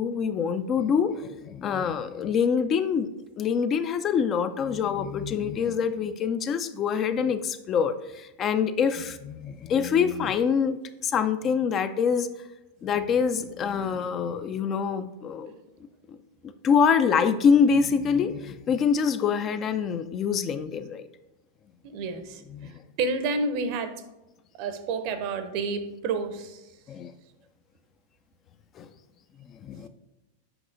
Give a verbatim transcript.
we want to do. Uh, linkedin linkedin has a lot of job opportunities that we can just go ahead and explore. And if if we find something that is that is uh, you know to our liking, basically we can just go ahead and use LinkedIn, right? Yes. Till then, we had uh, spoke about the pros.